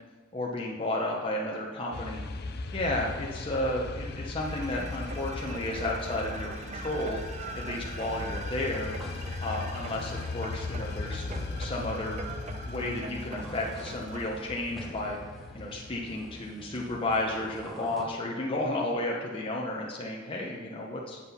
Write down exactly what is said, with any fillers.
or being bought up by another company. Yeah, it's uh, it, it's something that unfortunately is outside of your control, at least while you're there, uh, unless of course you know there's some other way that you can affect some real change by you know speaking to supervisors or the boss, or even going all the way up to the owner and saying, hey, you know what's